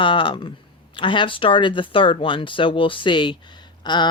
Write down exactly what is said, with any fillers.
Um, I have started the third one, so we'll see. Um,